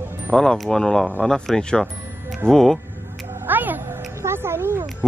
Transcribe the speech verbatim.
Olha lá voando lá, lá na frente, ó. Voou. Olha, passarinho.